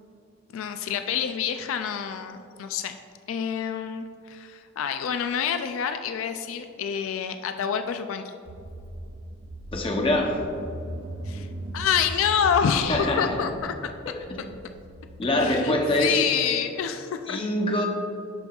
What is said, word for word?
No, si la peli es vieja, no, no sé. Eh, ay, bueno, me voy a arriesgar y voy a decir eh, Atahualpa Yupanqui. ¿Estás segura? ¡Ay, no! La respuesta es... Sí. Incorrecta.